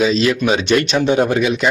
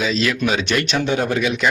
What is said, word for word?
இயக்குனர் ஜெயச்சந்தர் அவர்கள்